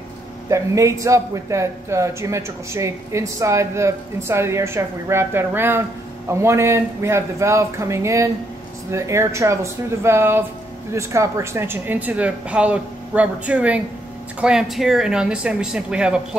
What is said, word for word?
that mates up with that uh, geometrical shape inside the inside of the air shaft. We wrap that around. On one end, we have the valve coming in, so the air travels through the valve, through this copper extension into the hollow rubber tubing. It's clamped here, and on this end, we simply have a plug.